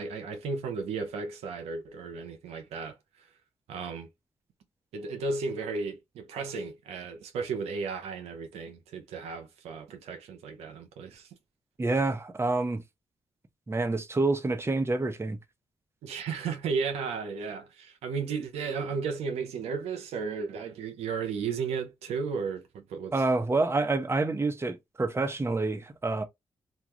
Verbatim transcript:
I, I think from the V F X side or, or anything like that, um, it, it does seem very pressing, uh, especially with A I and everything, to, to have uh, protections like that in place. Yeah. Um, man, this tool is going to change everything. Yeah, yeah, yeah. I mean, did, I'm guessing it makes you nervous, or you're, you're already using it too, or what's... Uh, well, I, I haven't used it professionally. Uh,